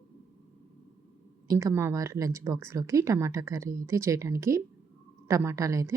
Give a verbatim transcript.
ఇంకా మా వారు లంచ్ బాక్స్లోకి టమాటా కర్రీ అయితే చేయడానికి టమాటాలు అయితే